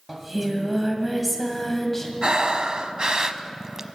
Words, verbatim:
You are my sunshine.